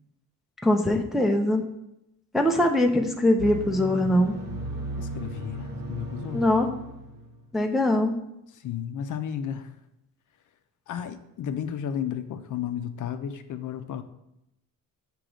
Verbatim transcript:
Com certeza. Eu não sabia que ele escrevia pro Zorra, não. Escrevia, escrevia pro Zorra. Não, legal. Sim, mas amiga, ai, ainda bem que eu já lembrei qual que é o nome do tablet, que agora eu posso